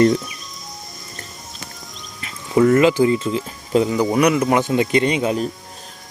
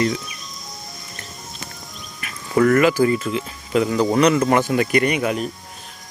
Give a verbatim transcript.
இது ஃபுல்லாக தூரிகிட்ருக்கு. இப்போ இதில் இந்த ஒன்று ரெண்டு முளைச்சு இந்த கீரையும் காலி.